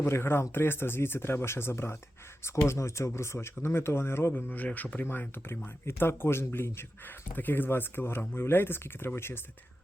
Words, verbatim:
Добре, грам триста звідси треба ще забрати. З кожного цього брусочка. Ну ми того не робимо, ми вже якщо приймаємо, то приймаємо. І так кожен блінчик. Таких двадцять кілограм. Уявляєте, скільки треба чистити?